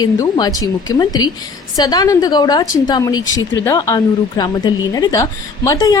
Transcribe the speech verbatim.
ಎಂದು ಮಾಜಿ ಮುಖ್ಯಮಂತ್ರಿ ಸದಾನಂದ ಗೌಡ ಚಿಂತಾಮಣಿ ಕ್ಷೇತ್ರದ ಆನೂರು ಗ್ರಾಮದಲ್ಲಿ ನಡೆದ ಮತಯಾಚನೆ